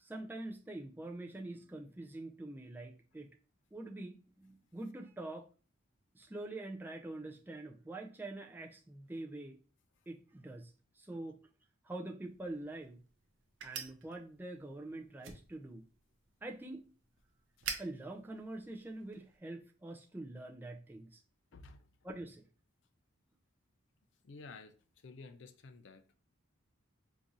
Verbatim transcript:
Sometimes the information is confusing to me, like it would be good to talk slowly and try to understand why China acts the way it does. So, how the people live and what the government tries to do. I think a long conversation will help us to learn that things. What do you say? Yeah, I truly understand that.